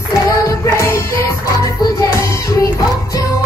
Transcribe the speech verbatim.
Celebrate this wonderful day. We hope to